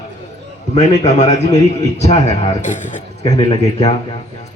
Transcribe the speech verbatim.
मैंने कहा महाराज जी मेरी इच्छा है हार के। कहने लगे क्या?